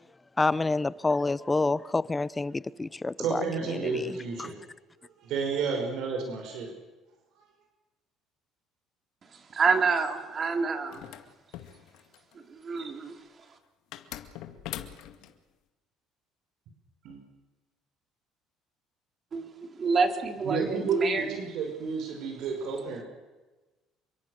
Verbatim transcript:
Um, and then the poll is, will co-parenting be the future of the Black Co-parenting is the community? future. Danielle, you know that's my shit. I know, I know. Mm-hmm. Less people are yeah, getting married. Teach their kids to be good co-parents.